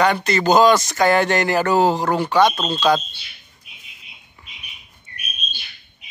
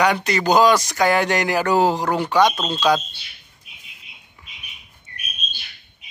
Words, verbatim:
Nanti bos kayaknya ini. Aduh, rungkat, rungkat.